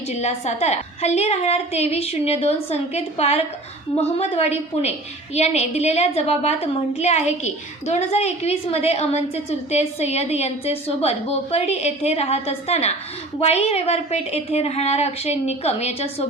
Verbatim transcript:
जिल्हा सातारा हल्ली राहणार तेवीस शून्य दोन संकेत पार्क महमदवाडी पुणे याने दिलेल्या जबाबात म्हटले आहे की दोन हजार एकवीस मध्ये अमनचे चुलते सय्यद यांचे सोबत बोपर्डी येथे राहत असताना वाई रेवारपेठ येथे राहणारा अक्षय निकम याच्या सोबत